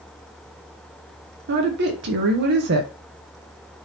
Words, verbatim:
Not a bit, dearie. What is it?